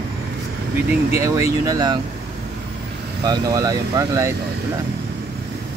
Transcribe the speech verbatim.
pwedeng D I Y nyo na lang pag nawala yung park light. O ito lang,